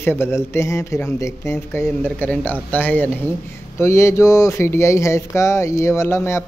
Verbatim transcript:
इसे बदलते हैं, फिर हम देखते हैं इसका ये अंदर करंट आता है या नहीं। तो ये जो सी डी आई है इसका, ये वाला मैं आप